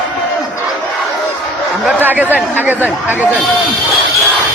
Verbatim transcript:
আমরা আগে যান আগে যান আগে যান